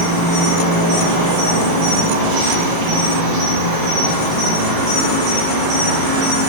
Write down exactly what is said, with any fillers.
(no speech)